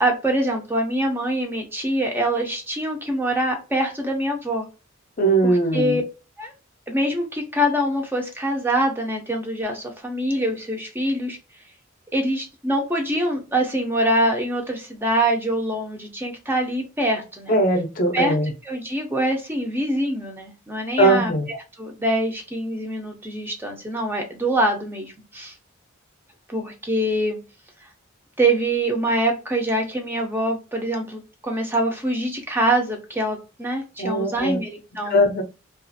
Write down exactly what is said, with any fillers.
Ah, por exemplo, a minha mãe e a minha tia, elas tinham que morar perto da minha avó, porque Hum. mesmo que cada uma fosse casada, né, tendo já a sua família, os seus filhos, eles não podiam, assim, morar em outra cidade ou longe, tinha que estar ali perto, né. Certo, Perto é. que eu digo é, assim, vizinho, né, não é nem, ah, Aham. perto dez, quinze minutos de distância, não, é do lado mesmo. Porque teve uma época já que a minha avó, por exemplo, começava a fugir de casa, porque ela, né, tinha Alzheimer, então Aham.